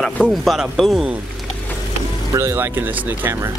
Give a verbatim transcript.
Bada boom, bada boom. Really liking this new camera.